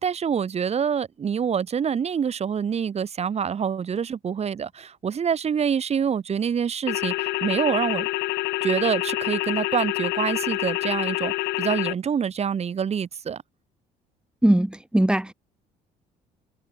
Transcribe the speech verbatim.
但是我觉得你我真的那个时候的那个想法的话，我觉得是不会的。我现在是愿意，是因为我觉得那件事情没有让我觉得是可以跟他断绝关系的这样一种比较严重的这样的一个例子。嗯，明白。